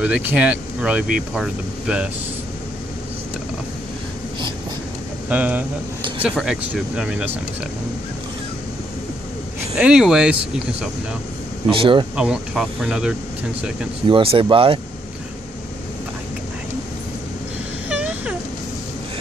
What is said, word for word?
They can't really be part of the best stuff. Uh, except for Xtube. I mean, that's not exciting. Anyways, you can stop it now. You I sure? I won't talk for another ten seconds. You want to say bye?